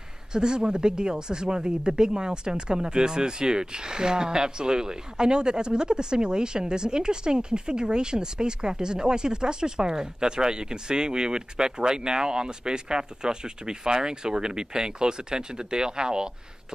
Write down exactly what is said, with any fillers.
So this is one of the big deals. This is one of the, the big milestones coming up. This now. is huge. Yeah. Absolutely. I know that as we look at the simulation, there's an interesting configuration the spacecraft is in. Oh, I see the thrusters firing. That's right. You can see we would expect right now on the spacecraft the thrusters to be firing, so we're going to be paying close attention to Dale Howell to